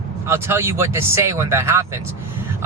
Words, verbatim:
I'll tell you what to say when that happens.